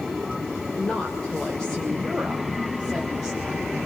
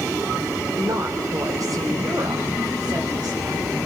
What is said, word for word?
Not twice in Europe, said Miss